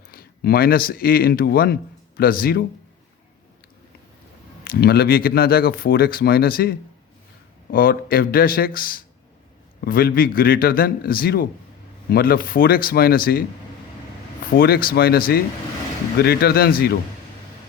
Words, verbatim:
minus ए into one plus zero, मतलब ये कितना आ जाएगा फोर एक्स माइनस ए, और F dash x will be greater than zero, मतलब फोर एक्स माइनस ए four x minus ए greater than zero,